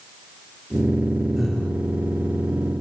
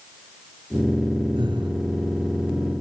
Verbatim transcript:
(no speech)